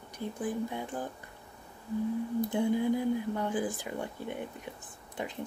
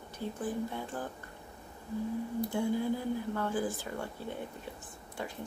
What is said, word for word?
Do you believe in bad luck? Mm, da -na -na -na. Mom said this is her lucky day because thirteen